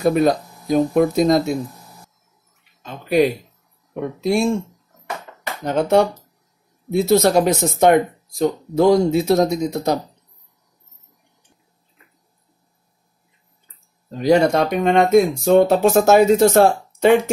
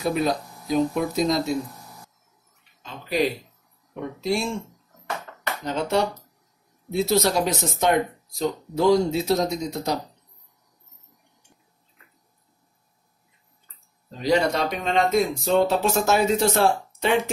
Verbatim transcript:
Kabila, yung fourteen natin. Okay. fourteen. Nakatap. Dito sa kabila sa start. So, doon, dito natin itatap. So, yan, nataping na natin. So, tapos na tayo dito sa thirty.